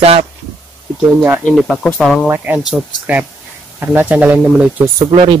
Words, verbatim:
Jika videonya ini bagus, tolong like and subscribe karena channel ini menuju sepuluh ribu